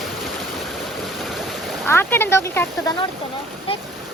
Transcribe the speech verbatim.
ಆ ಕಡೆಯಿಂದ ಹೋಗ್ಲಿಕ್ಕೆ ಆಗ್ತದ ನೋಡ್ತೇನೆ.